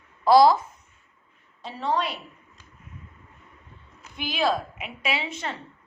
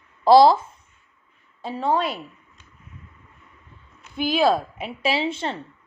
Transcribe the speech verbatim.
of annoying, fear and tension